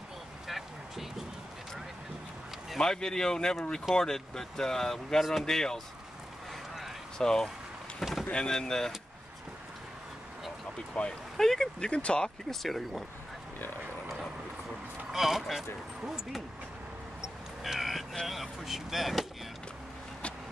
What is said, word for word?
My video never recorded, but uh, we got it on Dale's. So, and then the. Oh, I'll be quiet. Hey, you can you can talk. You can say whatever you want. Yeah, I got it. Oh, okay. Cool bean. Uh, no, I'll push you back again.